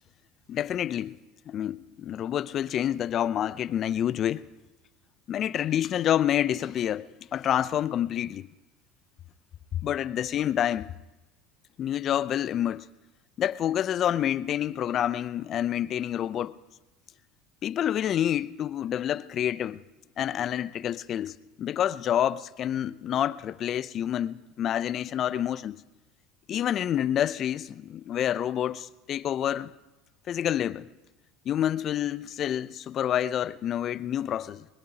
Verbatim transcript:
Definitely. I mean, robots will change the job market in a huge way. Many traditional jobs may disappear or transform completely, but at the same time, new job will emerge that focuses on maintaining programming and maintaining robots. People will need to develop creative and analytical skills because jobs cannot replace human imagination or emotions. Even in industries where robots take over physical labor, humans will still supervise or innovate new processes.